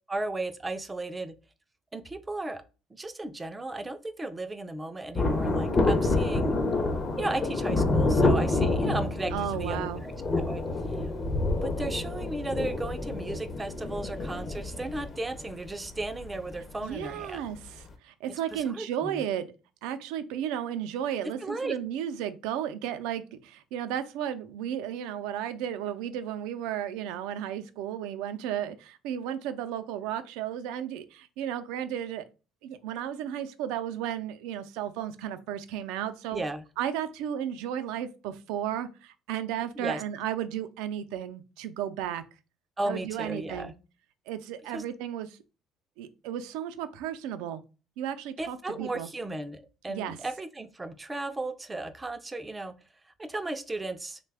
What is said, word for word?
far away, it's isolated, and people are just in general, I don't think they're living in the moment anymore, like, I'm seeing you know, I teach high school, so I see you know, I'm connected to Oh, the younger wow. generation that way. But they're showing me, you know, they're going to music festivals or concerts, they're not dancing, they're just standing there with their phone in their hand. Yes. It's It's like, bizarre to enjoy me. it. Actually, but, you know, enjoy it. It's Listen to the right. music. Go and get like, you know, that's what we, you know, what I did, what we did when we were, you know, in high school. We went to, we went to the local rock shows and, y- you know, granted, y- when I was in high school, that was when, you know, cell phones kind of first came out. So Yeah. I got to enjoy life before and after, Yes. and I would do anything to go back. Oh, I would me do too, yeah. anything. It's Because everything was, y- it was so much more personable. You actually it talk to felt more people. human, and Yes. everything from travel to a concert, you know, I tell my students